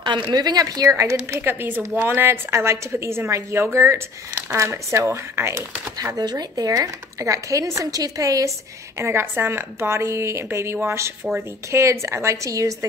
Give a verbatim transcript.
Um, moving up here, I did pick up these walnuts. I like to put these in my yogurt, um, so I have those right there. I got Caden some toothpaste, and I got some body and baby wash for the kids. I like to use the